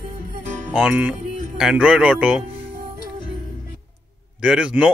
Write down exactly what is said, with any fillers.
On Android Auto, there is no